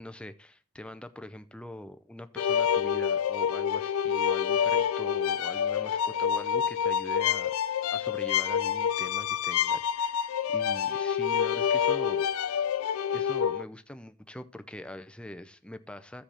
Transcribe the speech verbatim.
no sé, te manda, por ejemplo, una persona a tu vida o algo así, o algún perrito o alguna mascota o algo que te ayude a, a sobrellevar algún tema que tengas. Y sí, la verdad es que eso, eso me gusta mucho porque a veces me pasa